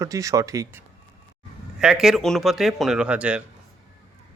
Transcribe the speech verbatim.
অংশটি সঠিক। একের অনুপাতে পনেরো হাজার।